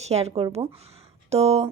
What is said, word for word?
Share করব। তো